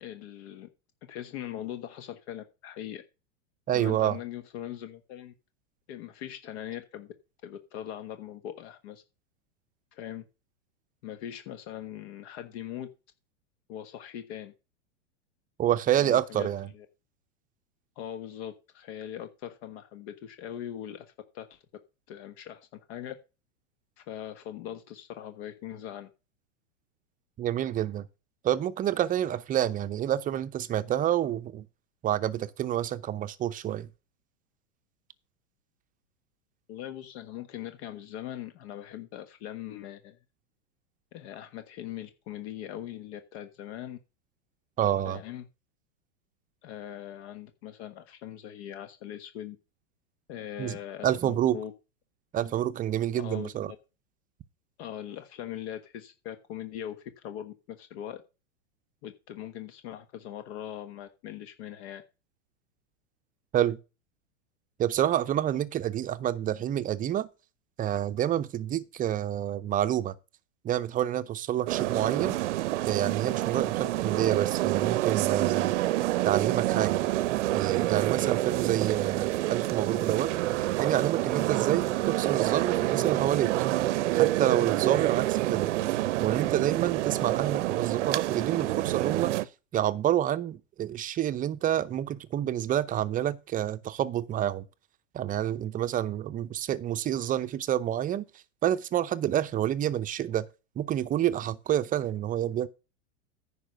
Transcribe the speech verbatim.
ال... تحس إن الموضوع ده حصل فعلا في الحقيقة. ايوه مثلا اه جيم اوف ثرونز مثلا مفيش تنانير كانت بت- بتطلع نار من بقها مثلا، فاهم؟ مفيش مثلا حد يموت وصحي تاني، هو خيالي فاهم اكتر حاجات؟ يعني. اه بالظبط خيالي أكتر، فما حبيتوش قوي، والقفلة بتاعته كانت مش أحسن حاجة، ففضلت الصراحة فايكنجز عن. جميل جدا. طيب ممكن نرجع تاني للافلام، يعني ايه الافلام اللي انت سمعتها و... وعجبتك، فيلم مثلا كان مشهور شويه؟ والله بص، أنا ممكن نرجع بالزمن. أنا بحب أفلام آه، أحمد حلمي الكوميدية قوي اللي هي بتاعت زمان، اه فاهم؟ آه عندك مثلا أفلام زي عسل أسود، آه ألف ألف مبروك. مبروك. ألف مبروك كان جميل جدا اه بصراحة. بالظبط. اه الأفلام اللي هي تحس فيها كوميديا وفكرة برضه في نفس الوقت، وانت ممكن تسمعها كذا مرة ما تملش منها يعني. حلو. هي بصراحة أفلام أحمد مكي القديم، أحمد حلمي القديمة، آه، دايما بتديك آه، معلومة، دايما بتحاول إنها توصل لك شيء معين. يعني هي مش مجرد أفلام كوميدية بس، هي ممكن آه، تعلمك حاجة. آه، يعني مثلا فيلم زي آه، ألف مبروك دوت، كان يعلمك إن أنت إزاي تحسن الظن في الناس اللي حواليك، حتى لو الظاهر عكس كده. وإن أنت دايما تسمع أهلك وأصدقائك وتديهم الفرصة إن هم يعبروا عن الشيء اللي أنت ممكن تكون بالنسبة لك عاملة لك آه، تخبط معاهم. يعني هل أنت مثلا مسيء مسيء الظن فيه بسبب معين، فأنت تسمعه لحد الآخر، هو ليه بيعمل الشيء ده، ممكن يكون ليه الأحقية فعلا إن هو يبقى